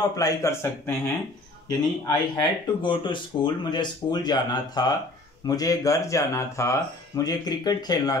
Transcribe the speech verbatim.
apply कर सकते हैं, यानी I had to go to school, मुझे स्कूल जाना था, मुझे घर जाना था, मुझे क्रिकेट खेलना